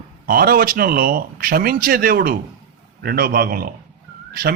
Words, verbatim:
ఆరో వచనంలో క్షమించే దేవుడు, రెండవ భాగంలో